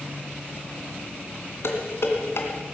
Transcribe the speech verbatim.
(no speech)